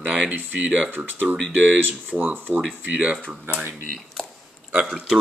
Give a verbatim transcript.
ninety feet after thirty days and four hundred forty feet after ninety after thirty